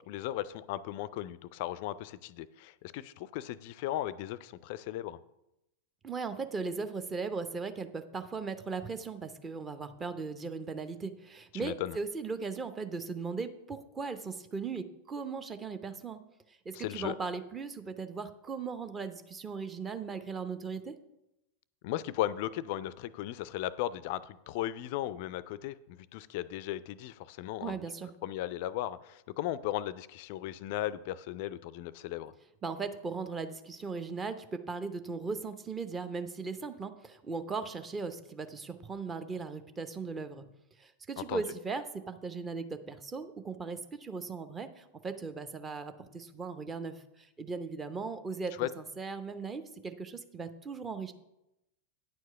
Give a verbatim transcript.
où les œuvres, elles sont un peu moins connues, donc ça rejoint un peu cette idée. Est-ce que tu trouves que c'est différent avec des œuvres qui sont très célèbres? Ouais, en fait, heu, les œuvres célèbres, c'est vrai qu'elles peuvent parfois mettre la pression parce qu'on va avoir peur de dire une banalité. Tu Mais m'étonnes. c'est aussi de l'occasion, en fait, de se demander pourquoi elles sont si connues et comment chacun les perçoit, hein. Est-ce que C'est le tu veux en jeu. parler plus ou peut-être voir comment rendre la discussion originale malgré leur notoriété? Moi, ce qui pourrait me bloquer devant une œuvre très connue, ça serait la peur de dire un truc trop évident ou même à côté, vu tout ce qui a déjà été dit forcément, Ouais, hein, bien je suis pas sûr. le premier à aller la voir. Donc comment on peut rendre la discussion originale ou personnelle autour d'une œuvre célèbre? Bah, en fait, pour rendre la discussion originale, tu peux parler de ton ressenti immédiat, même s'il est simple, hein, ou encore chercher euh, ce qui va te surprendre malgré la réputation de l'œuvre. Ce que tu peux Entendu. aussi faire, c'est partager une anecdote perso ou comparer ce que tu ressens en vrai. En fait, euh, bah, ça va apporter souvent un regard neuf. Et bien évidemment, oser être Chouette. sincère, même naïf, c'est quelque chose qui va toujours enrichir.